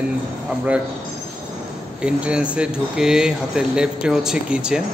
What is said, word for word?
আমরা এন্ট্রেন্সে ঢুকে হাতের লেফটে হচ্ছে কিচেন।